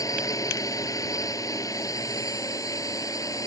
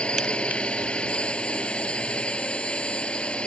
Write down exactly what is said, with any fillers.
(no speech)